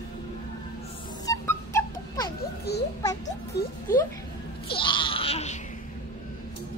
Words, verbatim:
Погоди, погоди.